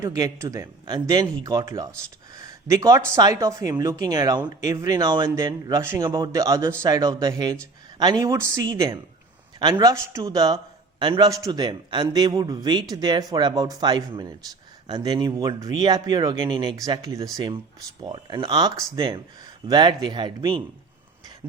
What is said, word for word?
to get to them, and then he got lost. They caught sight of him looking around every now and then, rushing about the other side of the hedge, and he would see them and rush to the and rush to them, and they would wait there for about five minutes, and then he would reappear again in exactly the same spot and ask them where they had been.